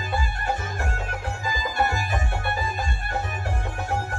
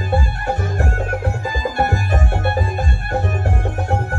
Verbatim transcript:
(no speech)